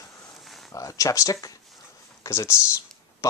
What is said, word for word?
uh, chapstick, because it's